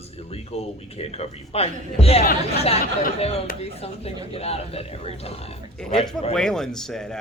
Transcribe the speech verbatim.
It's illegal, we can't cover you. Bye. Yeah, exactly. There would be something to get out of it every time. It's what Waylon said.